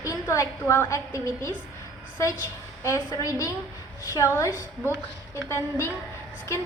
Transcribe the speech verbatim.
intellectual activities such as reading children's books, attending skin